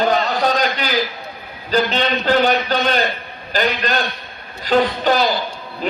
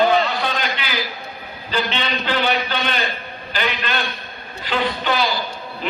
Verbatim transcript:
আশা রাখি যে বিএনপির মাধ্যমে এই দেশ সুস্থ